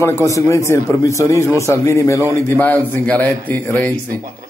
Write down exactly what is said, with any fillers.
Con le conseguenze del proibizionismo, Salvini, Meloni, Di Maio, Zingaretti, Renzi.